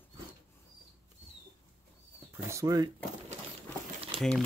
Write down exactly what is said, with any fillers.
Pretty sweet. Came